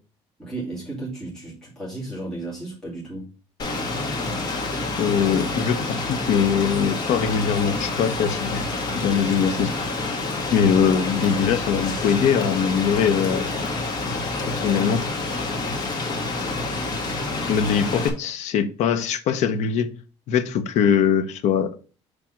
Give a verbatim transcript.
OK. Est-ce que toi tu tu tu pratiques ce genre d'exercice ou pas du tout? Heu, je pratique, mais pas régulièrement. Je suis pas classique dans mes exercices. Mais, heu, mais déjà ça m'a beaucoup aidé à m'améliorer, heu, personnellement. En mode, des en fait, c'est pas je suis pas assez régulier. En fait, faut que ce soit